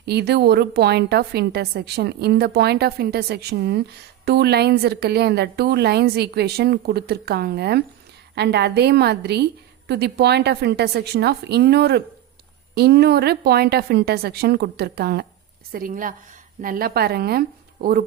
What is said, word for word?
இது ஒரு point of intersection. இந்த point of intersection two lines இருக்கு இல்லையா, இந்த டூ லைன்ஸ் ஈக்குவேஷன் கொடுத்துருக்காங்க. அண்ட் அதே மாதிரி to the point of intersection of இன்னொரு இன்னொரு பாயிண்ட் ஆஃப் இன்டர்செக்ஷன் கொடுத்துருக்காங்க. சரிங்களா, நல்லா பாருங்க. ஒரு